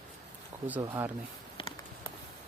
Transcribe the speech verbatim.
Кузов гарний.